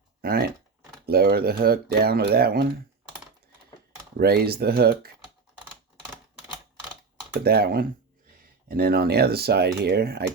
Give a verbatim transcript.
All right, lower the hook down with that one. Raise the hook with that one. And then on the other side here, I